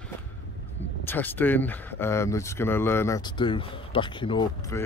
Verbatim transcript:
testing. Um, they're just going to learn how to do backing up,